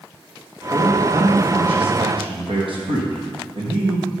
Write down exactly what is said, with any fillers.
Bears fruit, and he who